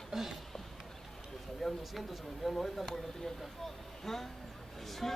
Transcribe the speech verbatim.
Le salían doscientos, se vendían noventa porque no tenían caja.